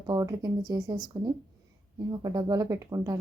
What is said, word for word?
Powder కింద చేసేసుకుని నేను ఒక డబ్బాలో పెట్టుకుంటాను.